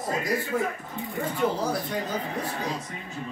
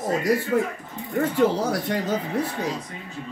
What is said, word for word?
Oh, this way. There's still a lot of time left in this game.